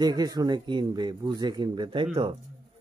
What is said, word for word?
দেখে শুনে কিনবে, বুঝে কিনবে, তাই তো?